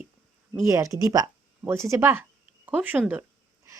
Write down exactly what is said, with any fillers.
ইয়ে আর কি দীপা বলছে যে বাহ খুব সুন্দর।